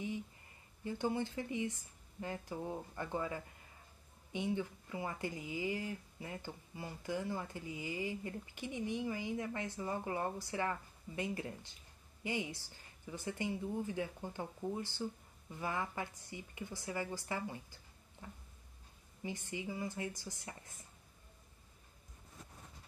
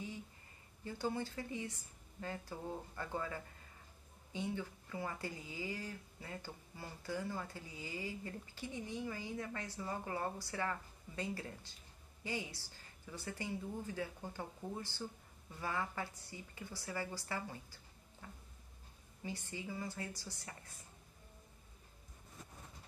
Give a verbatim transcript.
E eu tô muito feliz, né? Tô agora indo para um ateliê, né? Tô montando um ateliê. Ele é pequenininho ainda, mas logo logo será bem grande. E é isso. Se você tem dúvida quanto ao curso, vá, participe, que você vai gostar muito, tá? Me sigam nas redes sociais.